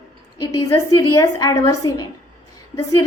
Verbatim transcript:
It is a serious adverse event. The